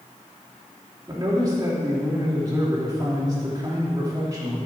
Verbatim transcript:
But notice that the illuminated observer defines the kind of reflection